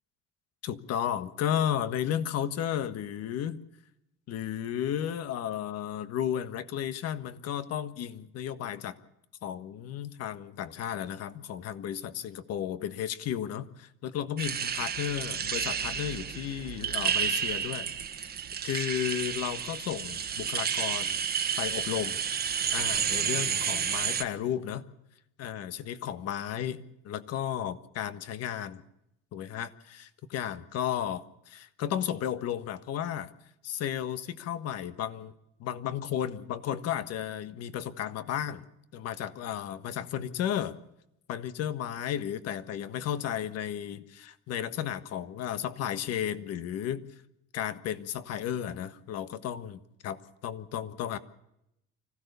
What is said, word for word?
ถูกต้องก็ในเรื่อง culture หรือหรือเอ่อ rule and regulation มันก็ต้องอิงนโยบายจากของทางต่างชาติอะนะครับของทางบริษัทสิงคโปร์เป็น เอช คิว เนอะแล้วเราก็มีพาร์ทเนอร์บริษัทพาร์ทเนอร์อยู่ที่เอ่อมาเลเซียด้วยคือเราก็ส่งบุคลากรไปอบรมอ่าในเรื่องของไม้แปรรูปเนอะอ่าชนิดของไม้แล้วก็การใช้งานถูกไหมฮะ ทุกอย่างก็ก็ต้องส่งไปอบรมแบบเพราะว่าเซลล์ที่เข้าใหม่บางบางบางคนบางคนก็อาจจะมีประสบการณ์มาบ้างมาจากเอ่อมาจากเฟอร์นิเจอร์เฟอร์นิเจอร์ไม้หรือแต่แต่ยังไม่เข้าใจในในลักษณะของเอ่อซัพพลายเชนหรือการเป็นซัพพลายเออร์นะเราก็ต้องครับต้องต้องต้อง